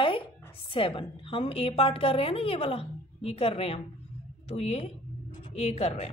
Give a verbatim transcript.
By seven. हम ए part कर रहे हैं ना, ये वाला ये कर रहे हैं हम, तो ये ए कर रहे हैं।